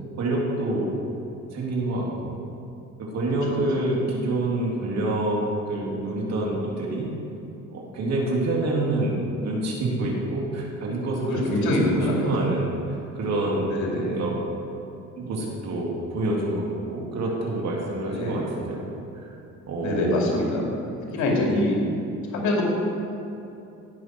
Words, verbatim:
권력도 생긴 것 같고 그 그쵸, 그쵸. 권력을 기존 권력을 누리던 이들이 어 굉장히 불편해하는 눈치도 있고 자기 것으로 그쵸. 굉장히 계속 많아요. 싶어하는 그런 네네. 어 모습도 보여준 것 같고 그렇다고 말씀을 하신 것 네. 같은데요. 네네. 어 맞습니다. 특히나 이제 이 참여도